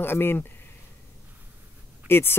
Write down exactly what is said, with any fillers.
I mean, it's